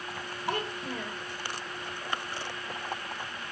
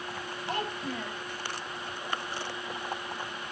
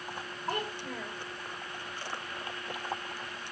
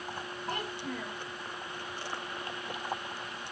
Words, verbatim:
Egg time.